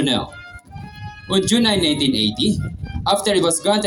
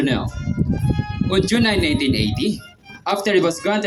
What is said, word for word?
No. On June ninth, nineteen eighty, after he was granted